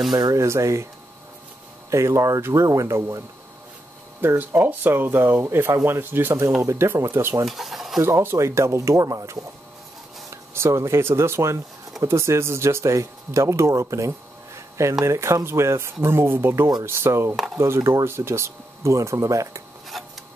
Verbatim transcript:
And there is a a large rear window one. There's also, though, if I wanted to do something a little bit different with this one, there's also a double door module. So in the case of this one, what this is is just a double door opening, and then it comes with removable doors. So those are doors that just glue in from the back.